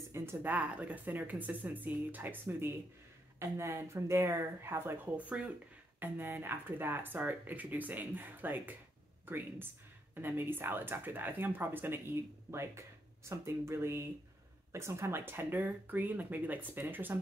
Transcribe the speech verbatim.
into that, like a thinner consistency type smoothie. And then from there have like whole fruit. And then after that start introducing like greens and then maybe salads after that. I think I'm probably just gonna eat like something really, like some kind of like tender green, like maybe like spinach or something.